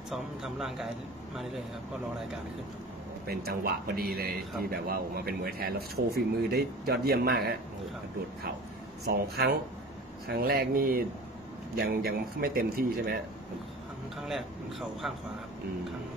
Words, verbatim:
ซ้อมทำร่างกายมาเรื่อยๆครับก็รอรายการขึ้นเป็นจังหวะพอดีเลยที่แบบว่าออกมาเป็นมวยแทนแล้วโชว์ฝีมือได้ยอดเยี่ยมมากฮะกระโดดเข่าสองครั้งครั้งแรกนี่ยังยังไม่เต็มที่ใช่ไหมครั้งครั้งแรกมันเข่าข้างขวาครั้ง